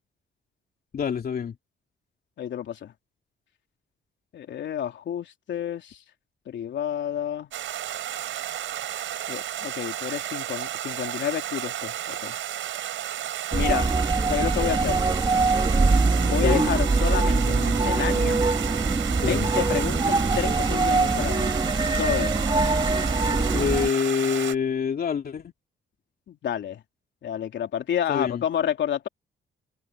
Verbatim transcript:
Dale, está bien. Ahí te lo pasé. Eh, ajustes, privada. Eh, ok, tú eres cincuenta y nueve kilos. Okay. Mira, ¿sabes lo que voy a hacer? Voy a dejar solamente el año, veinte preguntas, treinta segundos para solo eso. Eh, dale. Dale, dale, que la partida. Ajá, como recordatorio.